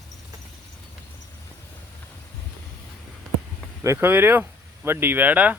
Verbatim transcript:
ਵੇਖੋ ਵੀਰਿਓ ਵੱਡੀ ਵੈੜ ਆ